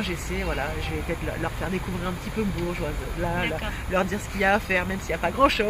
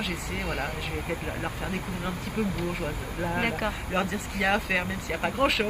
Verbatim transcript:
J'essaie, voilà, je vais peut-être leur faire découvrir un petit peu Bourges, voilà, leur dire ce qu'il y a à faire, même s'il n'y a pas grand chose.